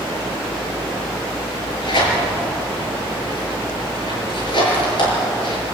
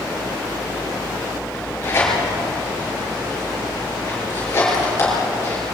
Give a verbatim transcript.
(no speech)